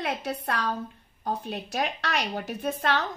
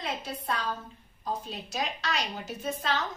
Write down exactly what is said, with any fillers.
letter sound of letter I. What is the sound?